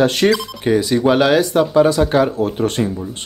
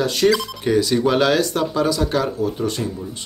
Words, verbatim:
Shift, que es igual a esta, para sacar otros símbolos.